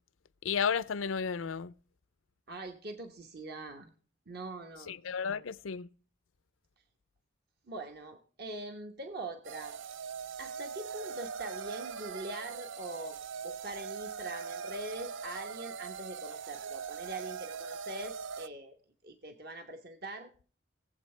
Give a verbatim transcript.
Y ahora están de novio de nuevo. Ay, qué toxicidad. No, no. Sí, de verdad que sí. Bueno, em, tengo otra. ¿Hasta qué punto está bien googlear o buscar en Instagram, en redes, a alguien antes de conocerlo? Ponerle a alguien que no conoces eh, y te, te van a presentar.